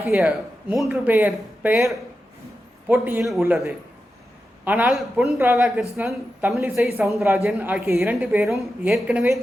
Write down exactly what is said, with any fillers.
ஆகிய மூன்று பெயர் பெயர் போட்டியில் உள்ளது. ஆனால் பொன் ராதாகிருஷ்ணன், தமிழிசை சவுந்தரராஜன் ஆகிய இரண்டு பேரும் ஏற்கனவே